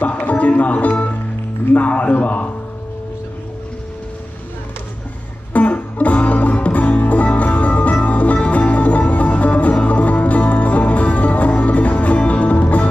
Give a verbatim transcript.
大赶紧呐，拿着吧。